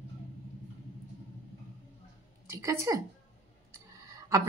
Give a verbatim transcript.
ঠিক আছে?